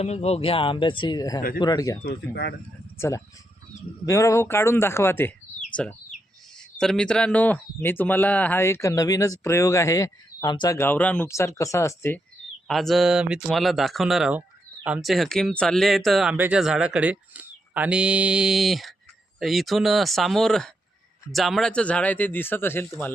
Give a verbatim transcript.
भाऊ घ्या आंब्याची कुऱ्हाड घ्या. चला भीमराव भाऊ काढून दाखवा ते. चला तर मित्रांनो, मी तुम्हाला हा एक नवीनच प्रयोग आहे आमचा गावरान उपचार कसा असते आज मी तुम्हाला दाखवणार आहो. आमचे हकीम चालले आहेत आंब्याच्या झाडाकडे आणि इथून समोर जांभळाचं झाड आहे ते दिसत असेल तुम्हाला.